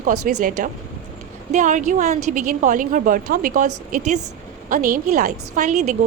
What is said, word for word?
Cosway's letter. They argue and he begin calling her Bertha because it is a name he likes. Finally, they go